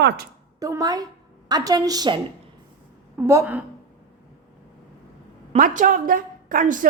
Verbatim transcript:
brought to my attention much of the concern